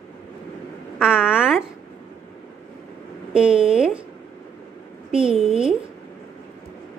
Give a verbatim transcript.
R A P